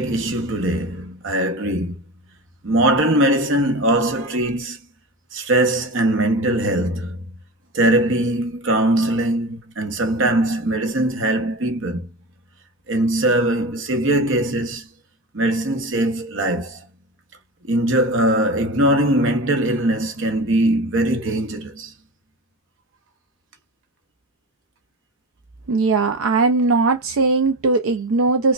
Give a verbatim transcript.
issue today. I agree. Modern medicine also treats stress and mental health. Therapy, counseling, and sometimes medicines help people. In sev- severe cases, medicine saves lives. Inju- uh, ignoring mental illness can be very dangerous. Yeah, I'm not saying to ignore the